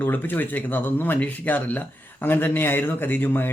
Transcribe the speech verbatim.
ഒളിപ്പിച്ചു വെച്ചേക്കുന്നത്, അതൊന്നും അന്വേഷിക്കാറില്ല. അങ്ങനെ തന്നെയായിരുന്നു ഖദീജ ഉമ്മ